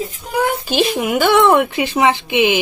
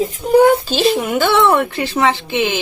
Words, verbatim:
কি সুন্দর Christmas cake.